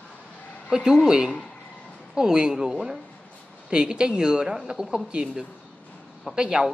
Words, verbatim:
có chú nguyện, có nguyền rủa nó, thì cái trái dừa đó nó cũng không chìm được, hoặc cái dầu